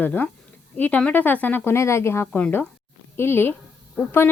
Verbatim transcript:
ಈ ಟೊಮೆಟೊ ಸಾಸನ್ನು ಕೊನೆಯದಾಗಿ ಹಾಕ್ಕೊಂಡು ಇಲ್ಲಿ ಉಪ್ಪನ್ನು